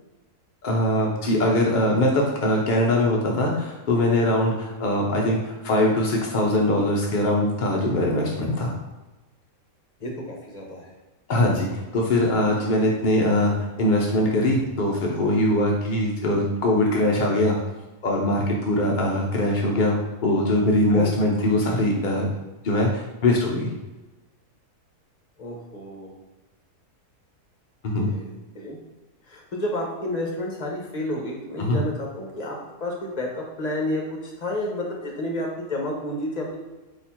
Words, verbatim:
अ, जी, अगर अ, मैं तब अ, कनाडा में होता था, तो मैंने around a, I think five two six thousand dollars के अराउंड था जो मेरा इन्वेस्टमेंट था। ये तो काफ़ी ज़्यादा है। हाँ जी, तो फिर अ, जी मैंने इतने अ, इन्वेस्टमेंट करी, तो फिर वो ही हुआ कि ज कोविड क्रैश आ गया और मार्केट पूरा अ, क्रैश हो गया। वो जो मेरी ओह! इन्वेस्टमेंट थी वो सारी अ, जो है वेस्ट हो गई। ओहो! हुँ, हुँ। ओके। तो जब आपकी इन्वेस्टमेंट सारी फेल हो गई, तो मैं हुँ, ये हुँ। जानना चाहता हूँ कि आपके पास कोई बैकअप प्लान या कुछ था, या मतलब जितनी भी आपकी जमा पूँजी थी आपने